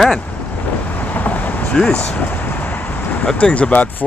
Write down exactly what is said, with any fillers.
Man, jeez, that thing's about four